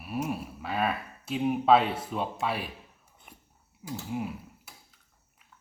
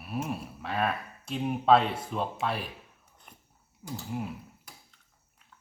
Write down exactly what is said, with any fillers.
อืมมากินไปสวบไปอืม